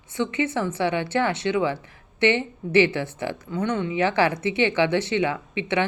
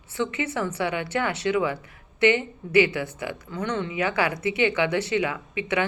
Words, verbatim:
सुखी संसाराचे आशीर्वाद ते देत असतात. म्हणून या कार्तिकी एकादशीला पित्रांची